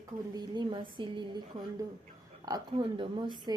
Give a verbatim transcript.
Kondili masili likondo. Akondo mose